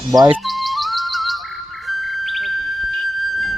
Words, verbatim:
boys